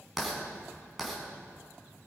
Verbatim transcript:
(no speech)